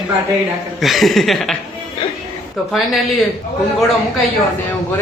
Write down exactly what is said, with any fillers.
તો ફાઇનલી કુંભોળો મુકાઈ ગયો અને